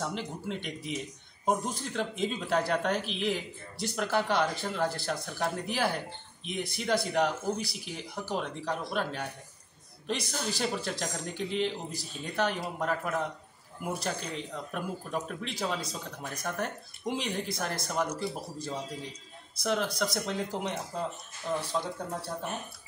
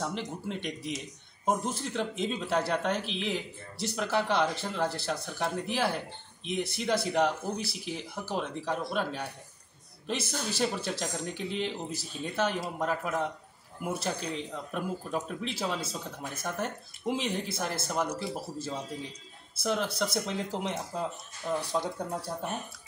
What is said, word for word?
सामने घुटने टेक दिए। और दूसरी तरफ ये भी बताया जाता है कि ये जिस प्रकार का आरक्षण राज्य सरकार ने दिया है ये सीधा सीधा ओबीसी के हक और अधिकारों पर अन्याय है। तो इस विषय पर चर्चा करने के लिए ओबीसी के नेता एवं मराठवाड़ा मोर्चा के प्रमुख डॉक्टर बी डी चौहान इस वक्त हमारे साथ है। उम्मीद है कि सारे सवालों के बखूबी जवाब देंगे। सर, सबसे पहले तो मैं आपका स्वागत करना चाहता हूं।